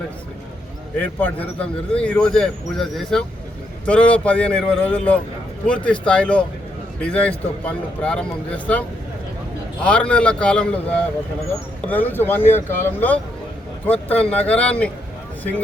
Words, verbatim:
ఏర్పాటు జరుగుతాం జరుగుతుంది. ఈరోజే పూజ చేసాం. త్వరలో పదిహేను ఇరవై రోజుల్లో పూర్తి స్థాయిలో డిజైన్స్తో పనులు ప్రారంభం చేస్తాం. ఆరు నెలల కాలంలో నుంచి వన్ ఇయర్ కాలంలో కొత్త నగరాన్ని